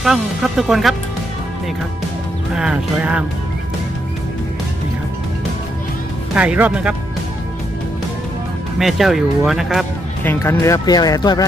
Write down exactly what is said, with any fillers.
กล้องครับทุกคนครับนี่ครับอ่าสวยงามนี่ครับถ่ายอีกรอบนึงครับแม่เจ้าอยู่หัวนะครับแข่งขันเรือเปรียวแห่ถ้วยพระ